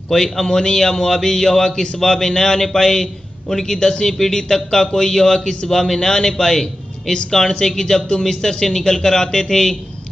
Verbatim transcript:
कोई अमोनी या मुआबी यहोवा की सभा में न आने पाए, उनकी दसवीं पीढ़ी तक का कोई यहोवा की सभा में न आने पाए। इस कारण से कि जब तुम मिस्र से निकल कर आते थे